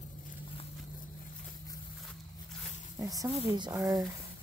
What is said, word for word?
And some of these are